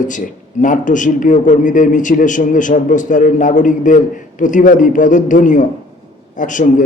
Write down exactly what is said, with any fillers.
হয়েছে। নাট্যশিল্পী ও কর্মীদের মিছিলের সঙ্গে সর্বস্তরের নাগরিকদের প্রতিবাদী পদধ্বনিও একসঙ্গে